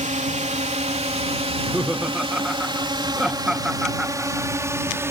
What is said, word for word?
(no speech)